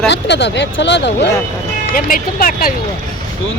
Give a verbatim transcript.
ಚಲೋ ಅದಾವು ಎಮ್ಮೆ ತುಂಬಾ ಅಕ್ಕಾವ ಇವು